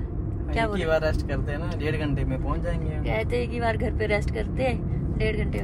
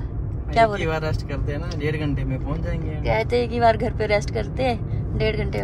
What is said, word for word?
क्या बोल बार रेस्ट करते हैं ना, डेढ़ घंटे में पहुंच जाएंगे। कहते हैं कि बार घर पे रेस्ट करते हैं डेढ़ घंटे